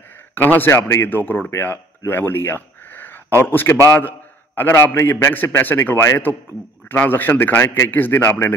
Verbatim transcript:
कहाँ से आपने ये दो करोड़ रुपया जो है वो लिया, और उसके बाद अगर आपने ये बैंक से पैसे निकलवाए तो ट्रांजैक्शन दिखाएं कि किस दिन आपने